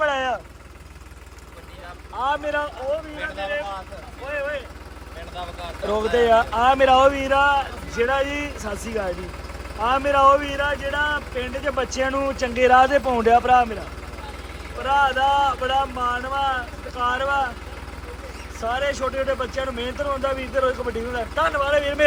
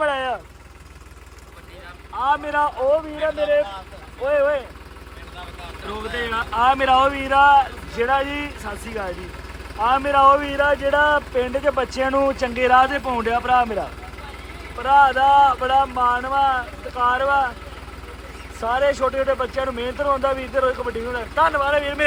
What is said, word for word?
ਬਣਾਇਆ ਆ ਮੇਰਾ ਉਹ ਵੀਰ ਆ ਮੇਰੇ ਓਏ ਓਏ ਰੋਕਦੇ ਆ ਆ ਮੇਰਾ ਉਹ ਵੀਰ ਆ ਜਿਹੜਾ ਜੀ ਸਤਿ ਸ਼੍ਰੀ ਅਕਾਲ ਜੀ ਆ ਮੇਰਾ ਉਹ ਵੀਰ ਆ ਜਿਹੜਾ ਪਿੰਡ 'ਚ ਬੱਚਿਆਂ ਨੂੰ ਚੰਗੇ ਰਾਹ ਤੇ ਪਾਉਣ ਡਿਆ ਭਰਾ ਮੇਰਾ ਭਰਾ ਦਾ ਬੜਾ ਮਾਣ ਵਾ ਸਤਿਕਾਰ ਵਾ ਸਾਰੇ ਛੋਟੇ ਛੋਟੇ ਬੱਚਿਆਂ ਨੂੰ ਮਿਹਨਤ ਲਾਉਂਦਾ ਵੀਰ ਤੇ ਰੋਜ਼ ਕਬੱਡੀ ਨੂੰ ਧੰਨਵਾਦ ਵੀਰ।